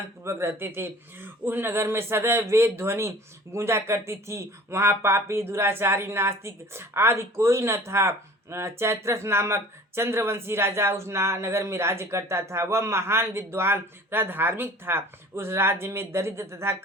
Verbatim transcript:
पूर्वक रहते थे। उस नगर में सदैव वेद ध्वनि गूंजा करती थी। वहाँ पापी, दुराचारी, नास्तिक आदि कोई न था। चैत्रस नामक चंद्रवंशी राजा उस नगर में राज्य करता था। वह महान विद्वान तथा धार्मिक था। उस राज्य में दरिद्र तथा